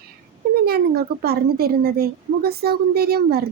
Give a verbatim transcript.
എന്ന് ഞാൻ നിങ്ങൾക്ക് പറഞ്ഞു തരുന്നത് മുഖസൗന്ദര്യം വർദ്ധി